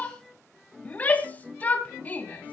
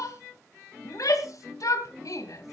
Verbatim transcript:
Mister Peanut,